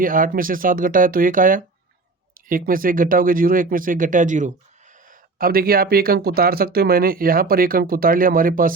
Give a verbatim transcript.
ये आठ में से सात घटाया तो एक आया, एक में से एक घटाओगे जीरो, एक में से एक घटाया जीरो। अब देखिए आप एक अंक उतार सकते हो, मैंने यहाँ पर एक अंक उतार लिया, हमारे पास